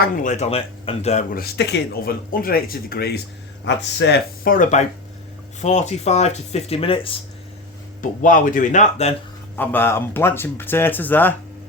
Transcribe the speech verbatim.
hang the lid on it, and uh, we're going to stick it in the oven, one hundred eighty degrees, I'd say for about forty-five to fifty minutes. But while we're doing that then, I'm, uh, I'm blanching potatoes there.